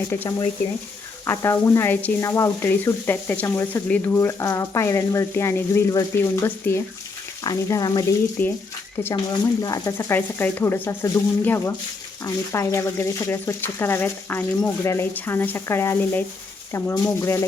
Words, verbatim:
त्याच्यामुळे की नाही आता उन्हाळ्याची ना वावटळी सुटतात, त्याच्यामुळे सगळी धूळ पायऱ्यांवरती आणि ग्रिलवरती येऊन बसते आहे आणि घरामध्ये येते. त्याच्यामुळं म्हटलं आता सकाळी सकाळी थोडंसं असं धुवून घ्यावं आणि पायऱ्या वगैरे सगळ्या स्वच्छ कराव्यात. आणि मोगऱ्यालाही छान अशा कळ्या आलेल्या आहेत, त्यामुळं मोगऱ्याला